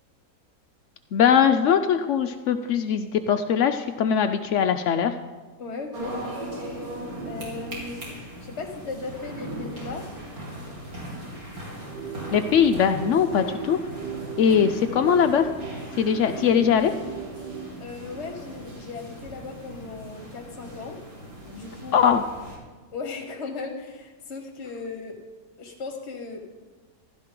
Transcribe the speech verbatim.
Ben, je veux un truc où je peux plus visiter parce que là, je suis quand même habituée à la chaleur. Ouais, ok. Euh, je sais pas si t'as déjà fait les Pays-Bas. Les Pays-Bas, non, pas du tout. Et c'est comment là-bas? C'est déjà, tu y es déjà allé? Euh, ouais, j'ai j'ai habité là-bas pendant quatre cinq ans. Du coup, Oh, ouais, quand même. Sauf que je pense que